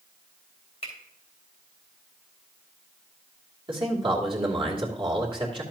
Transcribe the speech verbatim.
The same thought was in the minds of all except John.